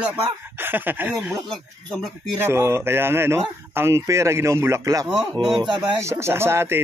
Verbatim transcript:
Pa? Ayun, bulaklak, isang bulaklak pira pa. So, kaya nga, no? Huh? Ang pera ginawang bulaklak. Oh, doon sa bahay. Sa, sa, sa atin,